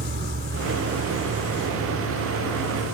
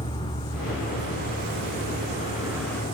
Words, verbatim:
(no speech)